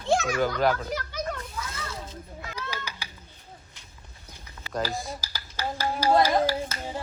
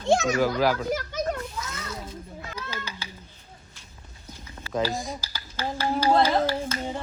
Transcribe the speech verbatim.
બરાબર આપણે ગાઈસ